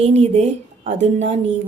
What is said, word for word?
ಏನಿದೆ ಅದನ್ನು ನೀವು